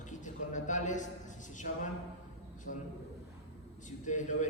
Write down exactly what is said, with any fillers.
Quistes connatales, así se llaman, son, si ustedes lo ven,